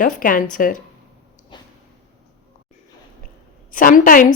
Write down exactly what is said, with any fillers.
of cancer. Sometimes